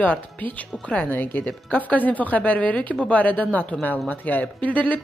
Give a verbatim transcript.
Artpiç Ukraynaya gedib. Qafqaz İnfo xəbər verir ki, bu barədə NATO məlumat yayıb. Bildirilib